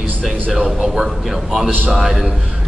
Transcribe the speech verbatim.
These things that I'll, I'll work, you know, on the side and